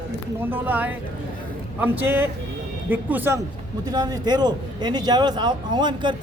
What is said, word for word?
नोंदवलं आहे. आमचे भिक्खू संघ मोतीराम थेरो यांनी ज्यावेळेस आवाहन करते